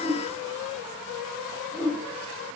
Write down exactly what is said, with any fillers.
(no speech)